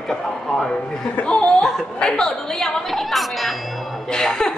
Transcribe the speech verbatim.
กับเต่าอ้อยโอ้ไม่เปิดดูหรือยังว่าไม่มีตังค์เลยนะแย่